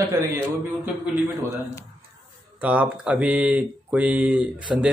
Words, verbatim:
करेंगे, वो भी उनको भी कोई लिमिट होता है ना। तो आप अभी कोई संदेश